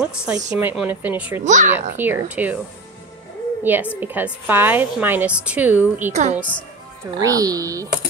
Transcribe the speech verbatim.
Looks like you might want to finish your three Whoa. up here, too. Yes, because five minus two equals three.